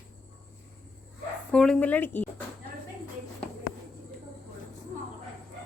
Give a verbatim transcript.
Calling ബെല്ലടിക്കും.